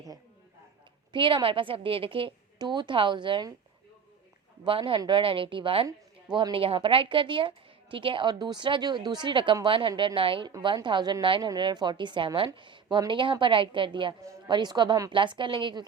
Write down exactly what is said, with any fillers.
थे। फिर हमारे पास अब ये देखिए two thousand one hundred and eighty one, वो हमने यहाँ पर राइट कर दिया, ठीक है। और दूसरा जो दूसरी रकम one hundred nine one thousand nine hundred forty seven वो हमने यहाँ पर राइट कर दिया, और इसको अब हम प्लस कर लेंगे क्योंकि